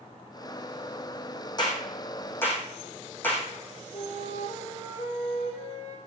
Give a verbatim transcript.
(no speech)